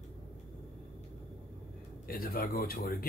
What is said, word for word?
is if I go to it again.